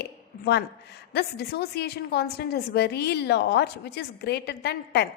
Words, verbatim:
one. This dissociation constant is very large, which is greater than ten.